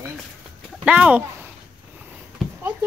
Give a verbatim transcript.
Đâu?